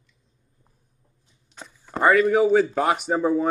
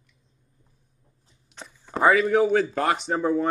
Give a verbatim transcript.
All right, here we go with box number one.